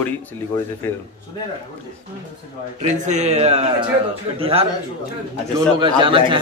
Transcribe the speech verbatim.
सिलीगुड़ी से फिर ट्रेन से बिहार जो लोग जाना चाहें